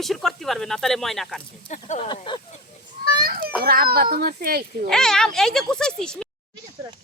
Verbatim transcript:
শুরু করতে পারবে না তাহলে ময়না কানবে ওর আব্বা তোমার সেই এই এই যে কুছাইছিস